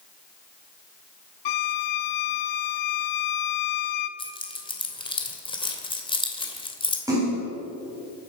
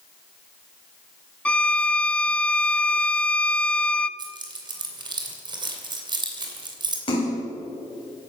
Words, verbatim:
(no speech)